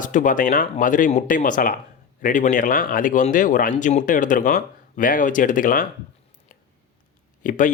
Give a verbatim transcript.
First பார்த்தீங்கன்னா மதுரை முட்டை masala ready பண்ணிடலாம். அதுக்கு வந்து ஒரு அஞ்சு முட்டை எடுத்துருக்கோம், வேக வச்சு எடுத்துக்கலாம். இப்போ